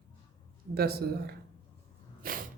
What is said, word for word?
दस हज़ार।